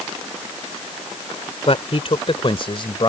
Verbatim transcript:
But he took the quinces and brought